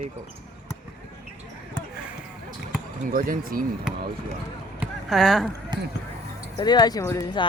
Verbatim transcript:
呢個同嗰張紙唔同啊，好似話。係啊，嗰啲位全部亂晒。